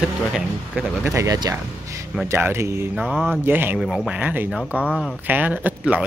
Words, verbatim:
thích các bạn các bạn có thể ra chợ, mà chợ thì nó giới hạn về mẫu mã, thì nó có khá ít loại